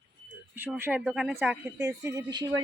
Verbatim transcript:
পিসমশাইয়ের দোকানে চা খেতে এসেছি যে পিসির বাড়ি